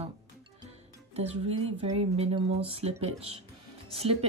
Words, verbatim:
There's really very minimal slippage. Slippage